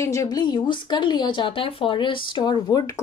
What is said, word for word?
interchangeably use कर लिया जाता है फॉरेस्ट और वुड